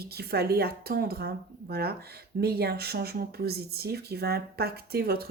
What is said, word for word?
qu'il fallait attendre, hein, voilà. Mais il y a un changement positif qui va impacter votre